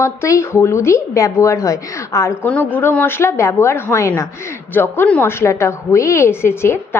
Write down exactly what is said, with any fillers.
মতোই হলুদই ব্যবহার হয়, আর কোনো গুঁড়ো মশলা ব্যবহার হয় না। যখন মশলাটা হয়ে এসেছে